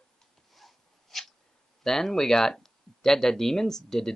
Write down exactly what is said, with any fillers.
Then we got Dead Dead Demons. Dead Dead